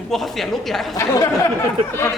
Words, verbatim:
กลัวเขาเสียลูกย้ายเขาเสีย